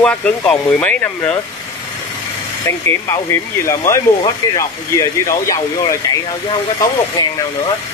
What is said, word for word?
quá cứng còn mười mấy năm nữa. Đăng kiểm bảo hiểm gì là mới mua hết cái rọt gì là chỉ đổ dầu vô là chạy thôi chứ không có tốn một ngàn nào nữa hết.